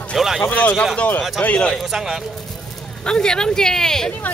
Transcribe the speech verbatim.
有了，差不多了，差不多了，可以了，有上了。芳姐，芳姐。